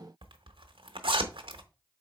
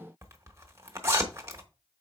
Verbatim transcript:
(no speech)